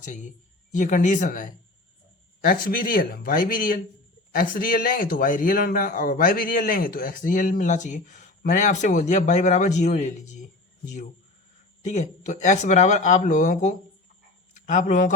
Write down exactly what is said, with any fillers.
चाहिए, ये कंडीशन है। एक्स भी रियल वाई भी रियल, एक्स रियल लेंगे तो वाई रियल मिलना, और वाई भी रियल लेंगे तो एक्स रियल मिलना चाहिए। मैंने आपसे बोल दिया वाई बराबर जीरो ले लीजिए, जीरो, ठीक है। तो एक्स बराबर आप लोगों को आप लोगों का